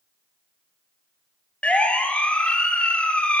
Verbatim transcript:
(no speech)